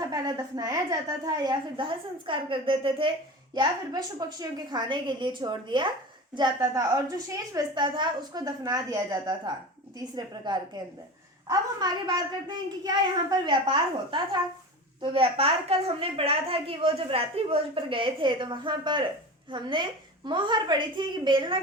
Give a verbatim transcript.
पहले दफनाया जाता था या फिर दाह संस्कार कर देते थे या फिर पशु पक्षियों के खाने के लिए छोड़ दिया जाता था और जो शेष बचता था उसको दफना दिया जाता था तीसरे प्रकार के अंदर। अब हम आगे बात करते हैं कि क्या यहाँ पर व्यापार होता था। तो व्यापार कल हमने पढ़ा था कि वो जब रात्रि भोज पर गए थे तो वहां पर हमने मोहर पड़ी थी कि बेलना